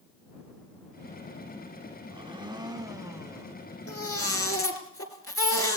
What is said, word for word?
(no speech)